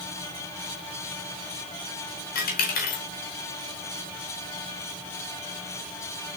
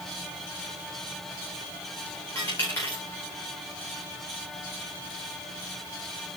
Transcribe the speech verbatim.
(no speech)